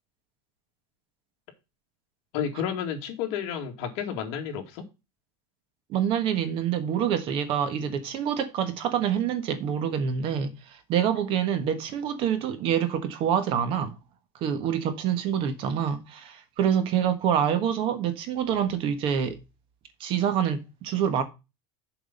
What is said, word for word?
아니, 그러면은 친구들이랑 밖에서 만날 일 없어? 만날 일이 있는데 모르겠어. 얘가 이제 내 친구들까지 차단을 했는지 모르겠는데 내가 보기에는 내 친구들도 얘를 그렇게 좋아하질 않아. 그 우리 겹치는 친구들 있잖아. 그래서 걔가 그걸 알고서 내 친구들한테도 이제 지사가는 주소를